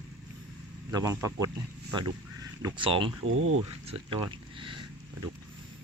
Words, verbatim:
ระวังปรากฏปลาดุกดุกสองโอ้สุดยอดปลาดุก